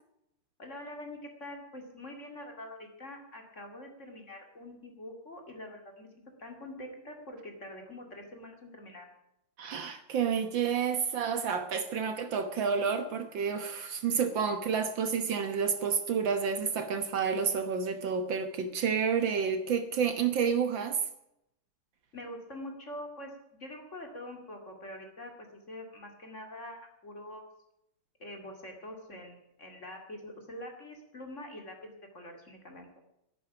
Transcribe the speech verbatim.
Hola, hola Dani, ¿qué tal? Pues muy bien, la verdad, ahorita acabo de terminar un dibujo y la verdad me siento tan contenta porque tardé como tres semanas en terminarlo. Qué belleza, o sea, pues primero que todo, qué dolor, porque uf, supongo que las posiciones, las posturas, debes estar cansada de los ojos, de todo, pero qué chévere, ¿qué, qué, en qué dibujas? Me gusta mucho, pues yo dibujo de todo un poco, pero ahorita pues hice más que nada puros eh, bocetos en, en lápiz. Usé lápiz, pluma y lápiz de colores únicamente.